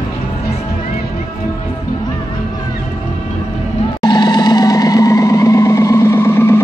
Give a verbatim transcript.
(no speech)